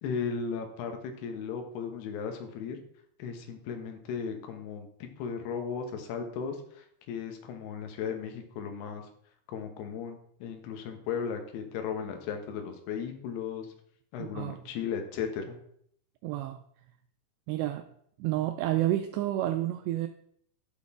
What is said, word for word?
Eh, la parte que luego podemos llegar a sufrir es simplemente como un tipo de robos, asaltos, que es como en la Ciudad de México lo más como común, e incluso en Puebla, que te roban las llantas de los vehículos, alguna Wow, mochila, etcétera. wow. Mira, no había visto algunos videos